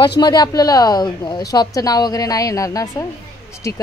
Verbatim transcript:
वॉचमध्ये आपल्याला शॉपचं नाव वगैरे नाही येणार ना, असं स्टिकर